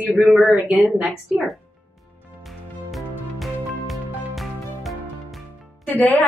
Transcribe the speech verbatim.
Rumor again next year. Today